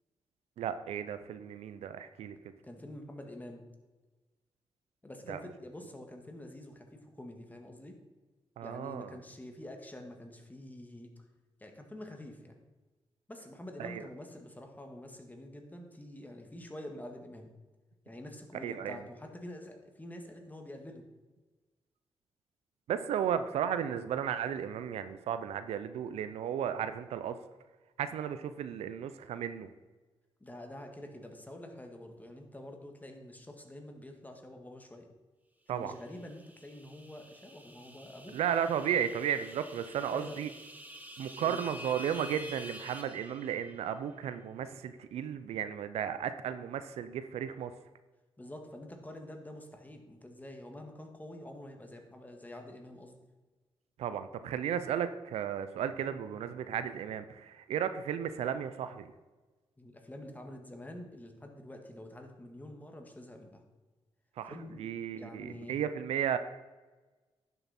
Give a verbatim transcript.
لا، ايه ده؟ فيلم مين ده؟ احكي لي كده. كان فيلم محمد امام. بس كان ده فيلم، بص هو كان فيلم لذيذ وخفيف وكوميدي، فاهم قصدي؟ يعني ما اه. كانش فيه اكشن، ما كانش فيه، يعني كان فيلم خفيف يعني. بس محمد امام ايوه كممثل بصراحه ممثل جميل جدا، في يعني في شويه من عادل امام، يعني نفس الكوميديا ايوه بتاعته. ايوه. حتى في ناس في ناس قالت ان هو بيقلده. بس هو بصراحه بالنسبه لنا عادل امام يعني صعب ان حد يقلده، لان هو عارف انت الاصل. حاسس ان انا بشوف ال- النسخه منه. ده ده كده كده، بس اقول لك حاجه برضو، يعني انت برضو تلاقي ان الشخص دايما بيطلع شبه بابا شويه، فمش طبعا. غريبه ان انت تلاقي ان هو شبهه، ما هو بقى ابوه. لا لا، طبيعي طبيعي بالظبط، بس انا قصدي مقارنة اه ظالمة جدا لمحمد إمام، لأن أبوه كان ممثل تقيل، يعني ده أتقل ممثل جه في تاريخ مصر. بالظبط، فان انت تقارن ده بده مستحيل. انت ازاي؟ هو مهما كان قوي عمره هيبقى زي محمد- زي عادل امام قصدي. طبعا. طب خليني أسألك آه، سؤال كده بمناسبة عادل إمام. إيه رأيك في فيلم سلام يا صاحبي؟ من الافلام اللي اتعملت زمان اللي لحد دلوقتي لو اتعادت مليون مره مش تزهق منها. صح، دي فيلم يعني، مية في المية.